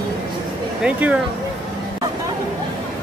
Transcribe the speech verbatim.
Thank you.